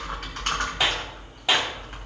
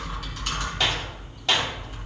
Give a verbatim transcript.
(no speech)